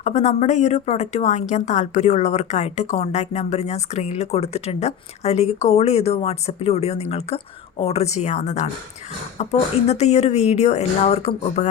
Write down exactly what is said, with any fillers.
അപ്പോൾ നമ്മുടെ ഈ ഒരു പ്രോഡക്റ്റ് വാങ്ങിക്കാൻ താല്പര്യമുള്ളവർക്കായിട്ട് കോൺടാക്റ്റ് നമ്പർ ഞാൻ സ്ക്രീനിൽ കൊടുത്തിട്ടുണ്ട്. അതിലേക്ക് കോൾ ചെയ്തോ വാട്സപ്പിലൂടെയോ നിങ്ങൾക്ക് ഓർഡർ ചെയ്യാവുന്നതാണ്. അപ്പോൾ ഇന്നത്തെ ഈ ഒരു വീഡിയോ എല്ലാവർക്കും ഉപകാരം